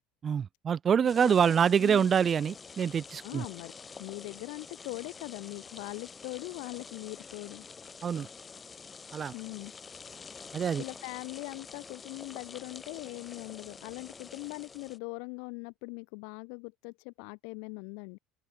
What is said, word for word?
హ్మ్. వాళ్ళు తోడుగా కాదు. వాళ్ళు నా దగ్గరే ఉండాలి అని నేను ఆ! తెచ్చేసుకున్నా. మరి మీ దగ్గర అంటే తోడే కదా! మీకు వాళ్ళకి తోడు, వాళ్ళకి మీరు తోడు. అవును. అలా హ్మ్. అదే అది. ఇలా ఫ్యామిలీ అంతా కుటుంబం దగ్గరుంటే ఏమీ ఉండదు. అలాంటి కుటుంబానికి మీరు దూరంగా ఉన్నప్పుడు మీకు బాగా గుర్తొచ్చే పాట ఏమైనా ఉందండి?